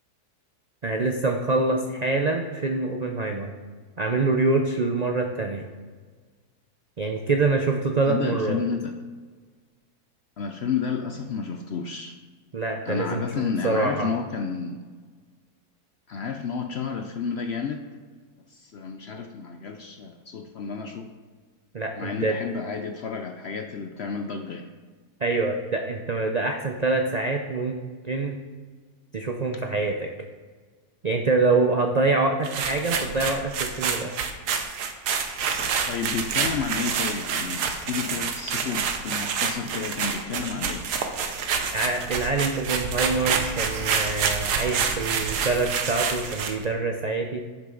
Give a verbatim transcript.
انا لسه مخلص حالا فيلم اوبنهايمر، عامل له ريوتش للمره التانية. يعني كده انا شفته ثلاث تصدق الفيلم مرات ده، انا الفيلم ده للاسف ما شفتوش. لا انت انا لازم عادة تشوفه يعني عارف ان هو بصراحه. كان، انا عارف ان هو اتشهر الفيلم ده جامد، بس مش عارف ما جالش صدفة ان انا اشوفه، لا مع اني بحب بجد. عادي اتفرج على الحاجات اللي بتعمل ضجة يعني. ايوه ده انت، ده احسن ثلاث ساعات ممكن تشوفهم في حياتك. يعني انت لو هتضيع وقتك في حاجه انت تضيع وقتك في الفيلم ده. طيب بيتكلم عن ايه طيب يعني؟ احكيلي كده قصته في المختصر كده، كان بيتكلم عن ايه؟ ع- العالم اوبنهايمر كان آه، عايش في البلد بتاعته، كان بيدرس عادي.